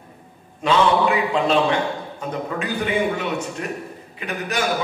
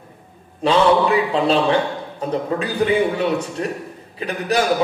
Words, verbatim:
நான் அவுட்ரைட் பண்ணாம அந்த ப்ரொடியூசரையும் உள்ள வச்சுட்டு கிட்டத்தட்ட அந்த